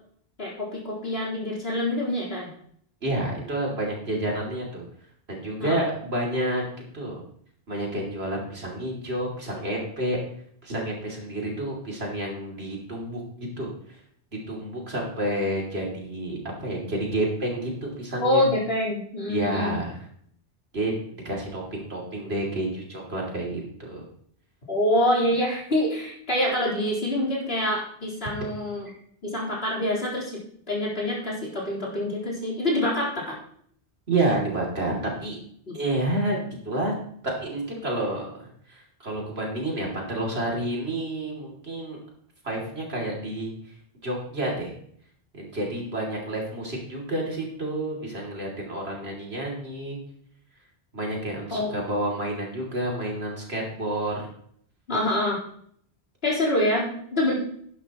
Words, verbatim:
Kayak kopi-kopian pinggir jalan gitu punya ya, Kak? Iya, itu banyak jajanannya tuh. Dan juga Heeh. banyak itu, banyak yang jualan pisang ijo, pisang epe. Pisang epe sendiri tuh pisang yang ditumbuk gitu. Ditumbuk sampai jadi apa ya? Jadi gepeng gitu pisangnya. Oh, gepeng. Ya, Hmm. jadi dikasih topping-topping deh keju coklat kayak gitu. Oh, iya iya. Kayak kalau di sini mungkin kayak pisang pisang bakar biasa terus dipenyet-penyet kasih topping-topping gitu sih. Itu dibakar tak, Kak? Iya, dibakar. Tapi ya gitulah. Tapi mungkin kalau kalau gue bandingin ya Pantai Losari ini mungkin vibe-nya kayak di Jogja deh. Jadi banyak live musik juga di situ, bisa ngeliatin orang nyanyi-nyanyi. Banyak yang suka Oh, bawa mainan juga, mainan skateboard. ah, ah, ah. Kayak seru ya. Itu ben-